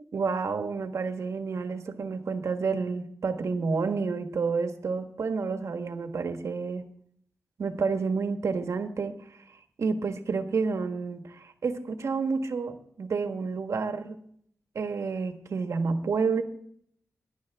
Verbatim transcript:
Wow, me parece genial esto que me cuentas del patrimonio y todo esto, pues no lo sabía, me parece, me parece muy interesante y pues creo que son, he escuchado mucho de un lugar eh, que se llama Puebla,